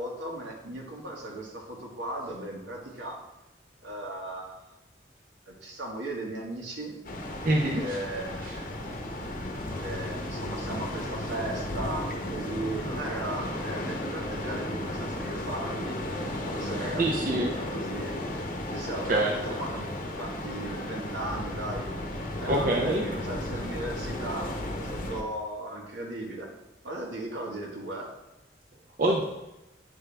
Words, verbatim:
foto, me ne, mi è comparsa questa foto qua dove in pratica uh, ci siamo io e dei miei amici mm-hmm. e, e, insomma siamo a questa festa così, non era per vedere di questa festa sì sì così siamo okay. insomma tanti vent'anni dai ok all'università è stato incredibile. Ma ti ricordi le tue? Oh.